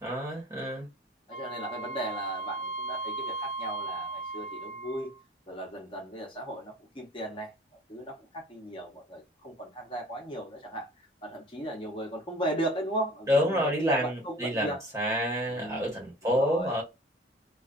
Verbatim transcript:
Đó, ờ. Thế cho nên là cái vấn đề là bạn cũng đã thấy cái việc khác nhau là ngày xưa thì đông vui, rồi là dần dần bây giờ xã hội nó cũng kim tiền này, mọi thứ nó cũng khác đi nhiều, mọi người không còn tham gia quá nhiều nữa chẳng hạn. Và thậm chí là nhiều người còn không về được đấy, đúng không? Bởi vì Đúng rồi, đi bận làm công đi bận việc. làm xa, ở thành phố Rồi. mà.